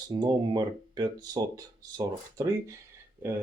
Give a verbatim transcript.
Номер п'ятсот сорок три.